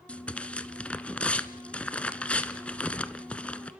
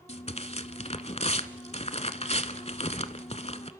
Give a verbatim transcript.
(no speech)